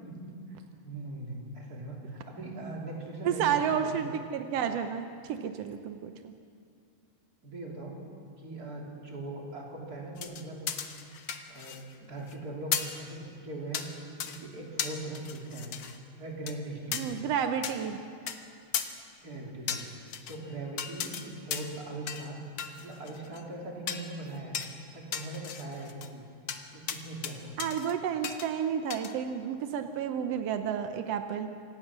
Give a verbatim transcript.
ऐसा नहीं होगा अभी नेक्स्ट क्वेश्चन तो सारे ऑप्शन टिक करके आ जाना। ठीक है चलो तुम पूछो। अभी बताओ कि जो आपको पहले मतलब धरती पर लोग किए हुए हैं एक फोर्स में कितना है ग्रेविटी ग्रेविटी ग्रेविटी तो ग्रेविटी फोर्स आविष्कार आविष्कार जैसा नहीं बनाया बट उन्होंने बताया एल्बर्ट आइंस्टाइन ही था आई थिंक उनके सर पे वो गिर गया था एक एप्पल।